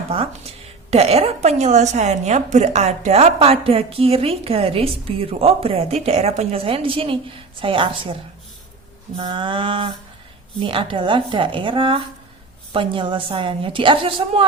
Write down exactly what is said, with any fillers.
Apa? Daerah penyelesaiannya berada pada kiri garis biru. Oh, berarti daerah penyelesaian di sini. Saya arsir. Nah, ini adalah daerah penyelesaiannya. Diarsir semua.